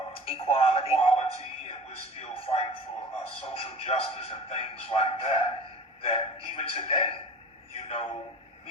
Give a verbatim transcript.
equality. Equality, and we're still fighting for uh, social justice and things like that. That even today, you know,